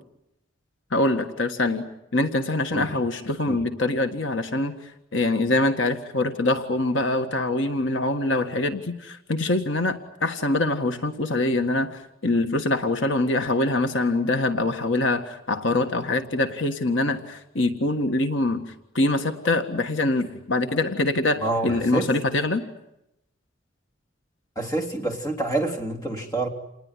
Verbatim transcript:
هقول لك طيب ثانية، إن أنت تنصحني عشان أحوش لهم بالطريقة دي، علشان يعني زي ما أنت عارف حوار التضخم بقى وتعويم العملة والحاجات دي. فأنت شايف إن أنا أحسن بدل ما أحوش لهم فلوس عادية، إن أنا الفلوس اللي هحوشها لهم دي أحولها مثلا من ذهب أو أحولها عقارات أو حاجات كده، بحيث إن أنا يكون ليهم قيمة ثابتة، بحيث إن بعد كده كده كده ما هو المصاريف اساسي. هتغلى. اساسي، بس انت عارف ان انت مش هتعرف